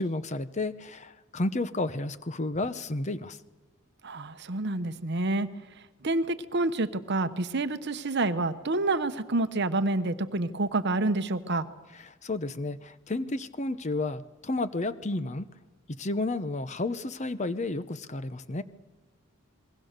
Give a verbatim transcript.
注目されて、環境負荷を減らす工夫が進んでいます。ああ、そうなんですね。天敵昆虫とか微生物資材はどんな作物や場面で特に効果があるんでしょうか？そうですね。天敵昆虫はトマトやピーマン、イチゴなどのハウス栽培でよく使われますね。